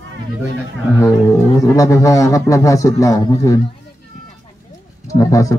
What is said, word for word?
ยินดีด้วยนะครับโอ้โหรปภครับรปภสุดหล่อเมื่อคืนรปภสุด